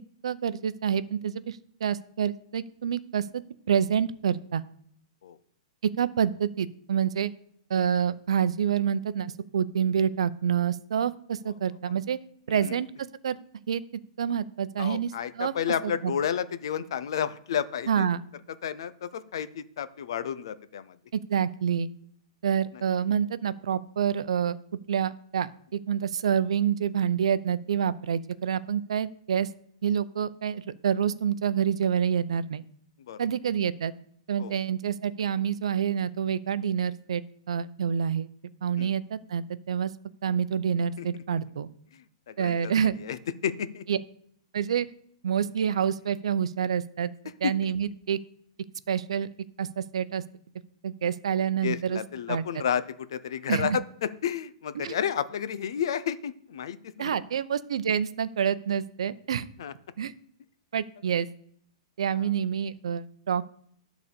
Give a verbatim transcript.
इतकं गरजेचं आहे, पण त्याच्यापेक्षा जास्त गरजेचं आहे, की तुम्ही कसं ते प्रेझेंट करता. हो. एका पद्धतीत म्हणजे अ, भाजीवर म्हणतात ना, असं कोथिंबीर टाकणं, सर्व्ह कसं वाह, वाह, करता, वाह! म्हणजे हं. प्रेझेंट कसं करता हे तितकं महत्त्वाचं आहे हो, आणि खायच्या सर्व्ह पहिले कसं आपल्या करता. डोळ्याला ते जेवण चांगलं वाटलं पाहिजे. हां. तर कसं आहे ना, तसंच खायची इच्छा आपली वाढून जाते त्यामध्ये. एक्झॅक्टली. तर अ, नक्की. म्हणतात ना प्रॉपर अ, कुठल्या त्या एक म्हणतात सर्व्हिंग जे भांडी आहेत ना, ती वापरायची. कारण आपण काय गेस्ट हे लोकं काय र दररोज तुमच्या घरी जेवायला येणार नाही. बरोबर. कधी-कधी येतात. तर हो. त्यांच्यासाठी आम्ही जो आहे ना, तो वेगळा डिनर सेट अ, ठेवला आहे. ते पाहुणे हं. येतात ना, तर तेव्हाच फक्त आम्ही तो डिनर सेट काढतो. तर सगळ्यांच्यासाठी आहे ते. येस. म्हणजे मोस्टली हाउसवाईफ या हुशार असतात. तर त्या नेहमीच एक एक स्पेशल एक असा सेट असतो, की ते फक्त गेस्ट गेस्टला आल्यानंतरच ते ते लपून काढतात. राहते कुठेतरी घरात. मग घरी, "अरे, आपल्या घरी हेही आहे." माहितीच हां, नाही. ते मोस्टली जेन्ट्सना कळत नसते. हां, बट येस, ते आम्ही हां. नेहमी अ, टॉक